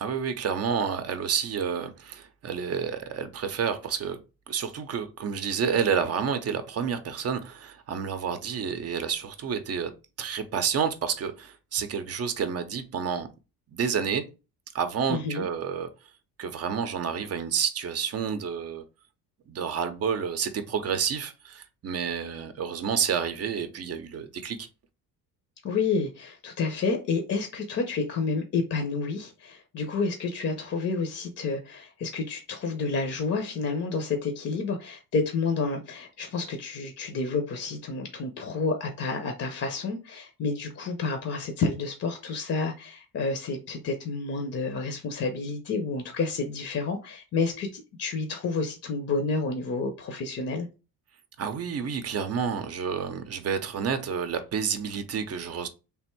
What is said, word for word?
Ah oui, oui, clairement, elle aussi, heu, elle est elle préfère parce que surtout que, comme je disais, elle, elle a vraiment été la première personne à me l'avoir dit et et elle a surtout été, heu, très patiente parce que c'est quelque chose qu'elle m'a dit pendant des années avant Mmh mh. que que vraiment j'en arrive à une situation de de ras-le-bol. C'était progressif, mais heu, heureusement c'est arrivé et puis il y a eu le déclic. Oui, tout à fait et est-ce que toi, tu es quand même épanoui? Du coup, est-ce que tu as trouvé aussi te est-ce que tu trouves de la joie finalement dans cet équilibre? D'être moins dans le je pense que tu tu développes aussi ton ton pro à ta à ta façon, mais du coup, par rapport à cette salle de sport, tout ça, heu, c'est peut-être moins de responsabilité ou en tout cas, c'est différent. Mais est-ce que t tu y trouves aussi ton bonheur au niveau professionnel? Ah oui, oui, clairement, je je vais être honnête, heu, la paisibilité que je ressens